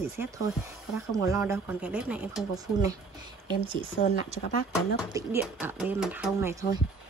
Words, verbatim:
chỉ xếp thôi, các bác không có lo đâu. Còn cái bếp này em không có phun này, em chỉ sơn lại cho các bác cái lớp tĩnh điện ở bên mặt hông này thôi.